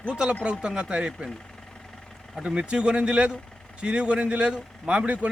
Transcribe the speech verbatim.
పూతల ప్రభుత్వంగా తయారైపోయింది. అటు మిర్చి కొనింది లేదు, చీనీ కొనింది లేదు, మామిడి కొని